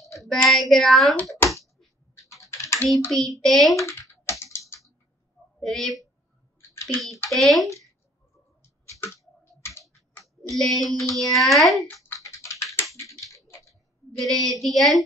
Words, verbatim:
background repeating repeating linear gradient